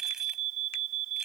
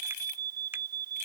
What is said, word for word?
(no speech)